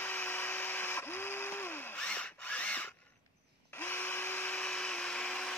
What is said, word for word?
(no speech)